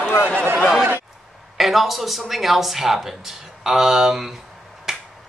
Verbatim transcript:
And also something else happened. Um,